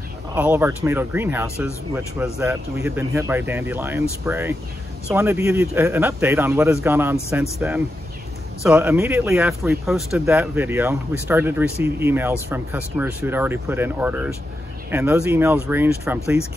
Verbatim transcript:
all of our tomato greenhouses, which was that we had been hit by dandelion spray. So I wanted to give you an update on what has gone on since then. So immediately after we posted that video, we started to receive emails from customers who had already put in orders. And those emails ranged from, please